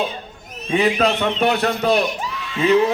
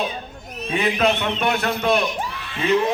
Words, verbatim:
ఇంత సంతోషంతో ఈ